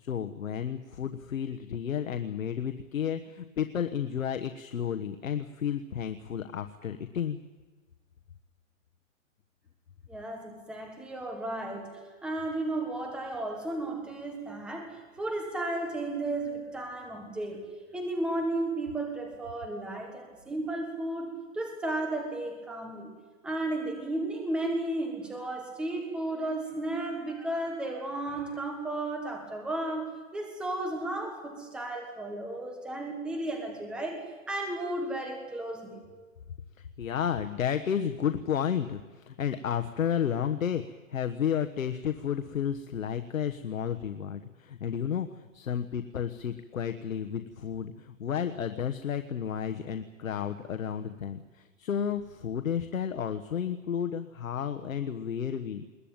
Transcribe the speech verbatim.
So when food feel real and made with care, people enjoy it slowly and feel thankful after eating. Yes, exactly, you're right. And you know what? I also noticed that food style changes with time of day. In the morning, people prefer light and simple food to start the day calmly. And in the evening, many enjoy street food or snack because they want comfort after work. This shows how food style follows daily energy, right? And mood very closely. Yeah, that is good point. And after a long day, heavy or tasty food feels like a small reward. And you know, some people sit quietly with food while others like noise and crowd around them. So food style also include how and where we